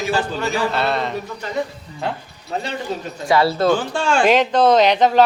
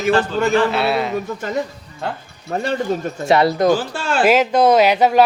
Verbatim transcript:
चालतो हे तो ह्याचा ब्लॉग